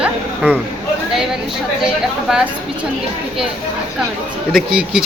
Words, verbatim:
ড্রাইভারের সাথে একটা বাস পিছন দিক থেকে ধাক্কা মেরেছে। এটা কি কি